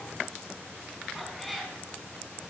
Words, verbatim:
(no speech)